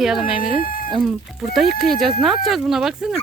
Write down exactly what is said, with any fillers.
Yıkayalım Emre. Onu burada yıkayacağız. Ne yapacağız buna baksana.